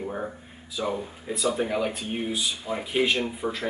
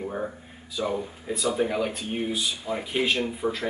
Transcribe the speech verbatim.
anywhere. So it's something I like to use on occasion for training.